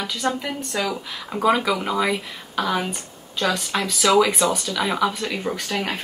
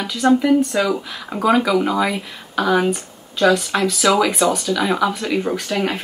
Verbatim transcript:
or something. So I'm gonna go now, and just I'm so exhausted. I am absolutely roasting. I